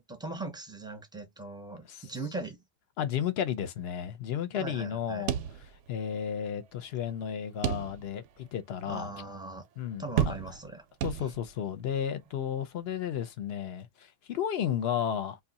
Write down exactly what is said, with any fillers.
とトム・ハンクスじゃなくて、えっと、ジム・キャリー。あ、ジム・キャリーですね。ジム・キャリーの、はいはいはい、えー、と主演の映画で見てたら、あ、うん、多分わかります、それ。そうそうそうそう。で、えっと、それでですね、ヒロインが、